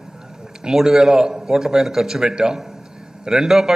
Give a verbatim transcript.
మూడు వేల కోట్ల పైన ఖర్చు పెట్టాం. రెండో